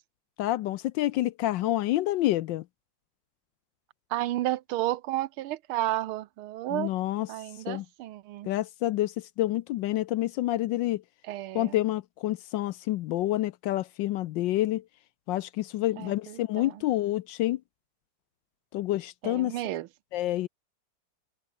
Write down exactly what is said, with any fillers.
Tá bom. Você tem aquele carrão ainda, amiga? Ainda tô com aquele carro, aham, ainda Nossa, sim. graças a Deus você se deu muito bem, né? Também seu marido, ele É, contém uma condição assim boa, né? Com aquela firma dele. Eu acho que isso vai, vai é me ser muito verdade. útil, hein? Tô É gostando dessa mesmo. ideia.